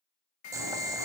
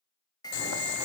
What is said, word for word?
(no speech)